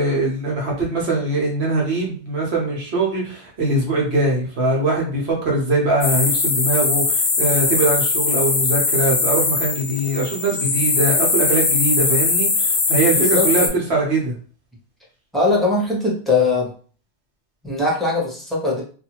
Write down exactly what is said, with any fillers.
ان انا حطيت مثلا غ- ان انا هغيب مثلا من الشغل الاسبوع الجاي، فالواحد بيفكر ازاي بقى هيفصل دماغه، آه، تبعد عن الشغل او المذاكره، اروح مكان جديد، اشوف ناس جديده، اكل اكلات جديده، فاهمني؟ فهي الفكره كلها بالظبط. بترسى على كده. اه لا كمان حتة آه، ان احلى حاجة في السفر دي